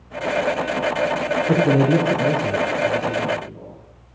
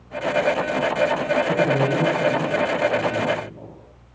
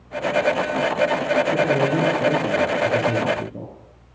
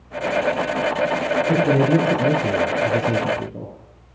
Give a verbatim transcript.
Esta teoría es conocida, especialmente.